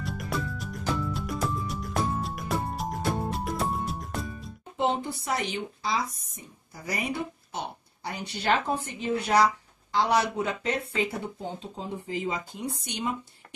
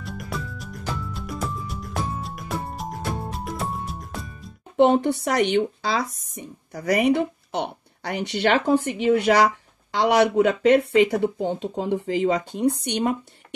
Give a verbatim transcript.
O ponto saiu assim, tá vendo? Ó, a gente já conseguiu já a largura perfeita do ponto quando veio aqui em cima.